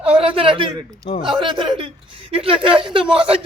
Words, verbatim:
అమరేందర్ రెడ్డి అమరేందర్ రెడ్డి ఇట్లా చేసింది మోసం